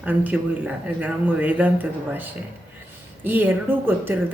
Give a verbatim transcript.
ಅಂತ್ಯವೂ ಇಲ್ಲ. ನಮ್ಮ ವೇದಾಂತದ ಭಾಷೆ. ಈ ಎರಡೂ ಗೊತ್ತಿರೋದು